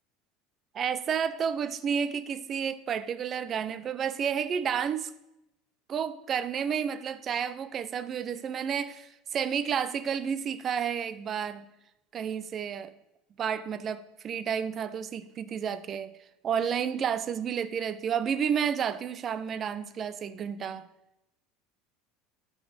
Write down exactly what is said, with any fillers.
ऐसा तो कुछ नहीं है कि किसी एक पर्टिकुलर गाने पे, बस ये है कि डांस को करने में ही मतलब चाहे वो कैसा भी हो, जैसे मैंने सेमी क्लासिकल भी सीखा है एक बार कहीं से, पार्ट मतलब फ्री टाइम था तो सीखती थी जाके। ऑनलाइन क्लासेस भी लेती रहती हूँ, अभी भी मैं जाती हूँ शाम में डांस क्लास एक घंटा।